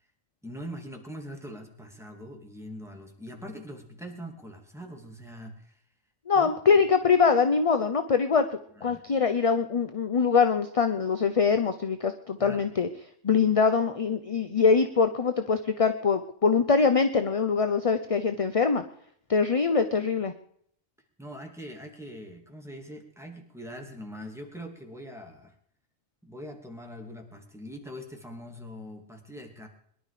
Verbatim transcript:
Y no me imagino cómo ese rato lo has pasado yendo a los... Y aparte que los hospitales estaban colapsados, o sea, ¿cómo? No, clínica privada, ni modo, ¿no? Pero igual tú- cualquiera ir a un, un- un- un lugar donde están los enfermos, te ubicas Claro, totalmente blindado, ¿no? Y, y, y a ir por, ¿cómo te puedo explicar? Por, voluntariamente, ¿no? Ve un lugar donde sabes que hay gente enferma. Terrible, terrible. no, hay que, hay que, ¿cómo se dice? Hay que cuidarse nomás. Yo creo que voy a, voy a tomar alguna pastillita o este famoso pastilla de K.